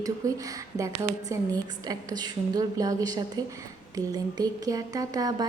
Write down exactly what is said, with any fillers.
এটুকুই। দেখা হচ্ছে নেক্সট একটা সুন্দর ব্লগের সাথে। Till then take care, tata, by.